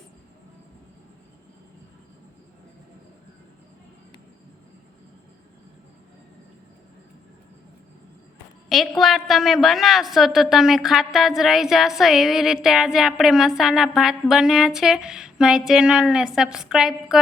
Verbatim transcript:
એકવાર તમે બનાવશો તો તમે ખાતા જ રહી જશો। એવી રીતે આજે આપણે મસાલા ભાત બન્યા છે। મારી ચેનલને સબસ્ક્રાઈબ કરો।